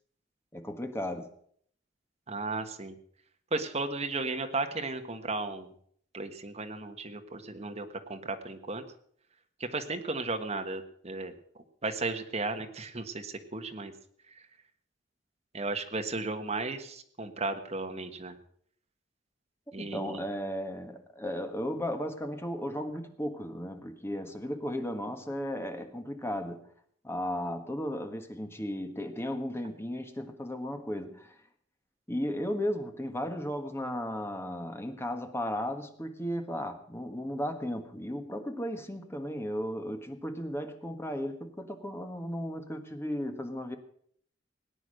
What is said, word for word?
É complicado. Ah, sim. Pois, você falou do videogame, eu tava querendo comprar um Play cinco, ainda não tive oportunidade, não deu pra comprar por enquanto. Porque faz tempo que eu não jogo nada. É, vai sair o G T A, né? Que não sei se você curte, mas eu acho que vai ser o jogo mais comprado, provavelmente, né? Então, E. é, é, eu ba- basicamente eu, eu jogo muito pouco, né? Porque essa vida corrida nossa é, é é complicada. Ah, toda vez que a gente tem, tem algum tempinho, a gente tenta fazer alguma coisa. E eu mesmo, tem vários jogos na, em casa parados porque ah, não, não dá tempo. E o próprio Play cinco também, eu, eu tive oportunidade de comprar ele, foi porque eu tô com, no momento que eu tive fazendo uma viagem.